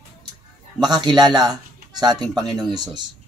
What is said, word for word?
makakilala sa ating Panginoong Hesus.